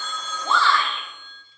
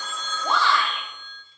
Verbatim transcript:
Why?